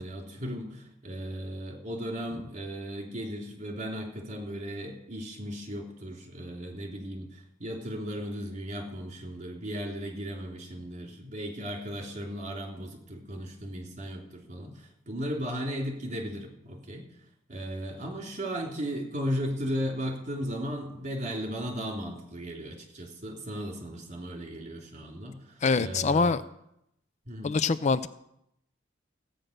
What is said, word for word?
Ya atıyorum eee, o dönem eee, gelir ve ben hakikaten böyle işmiş yoktur, eee, ne bileyim yatırımlarımı düzgün yapmamışımdır, bir yerlere girememişimdir, belki arkadaşlarımla aram bozuktur, konuştuğum insan yoktur falan. Bunları bahane edip gidebilirim, okey. Eee, ama şu anki konjonktüre baktığım zaman bedelli bana daha mantıklı geliyor açıkçası. Sana da sanırsam öyle geliyor şu anda. Evet Eee, ama hı o hı. da çok mantıklı.